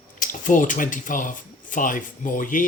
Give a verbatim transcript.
for twenty-five more years.